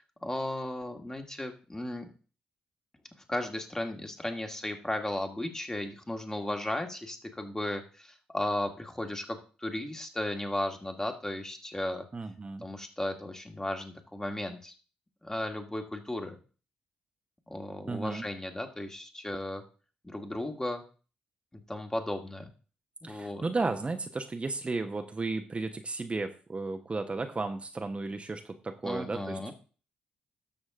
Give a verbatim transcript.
А, знаете, м, в каждой стран стране свои правила, обычаи, их нужно уважать. Если ты как бы, а, приходишь как турист, э, неважно, да, то есть, э, Мгм. потому что это очень важный такой момент, э, любой культуры, о Мгм. уважение, да, то есть, э, друг друга и тому подобное. Вот. Ну да, знаете, то, что если вот вы придете к себе в, э, куда-то, да, к вам в страну или еще что-то такое, да, то есть Мгм.